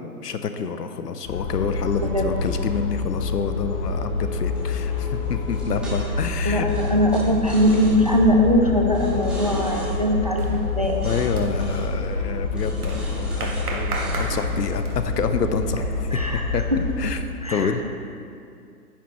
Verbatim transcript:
مش هتاكلي وراه خلاص، هو كباب الحله اللي انت بجد. اكلتيه مني خلاص، هو ده امجد فين. نعم. لا انا انا اصلا مش مش عارفه اقول، مش هبدا الموضوع يعني لازم تعرفني ازاي اساسا. ايوه انا بجد انصح بيه، انا كأمجد انصح بيه. طب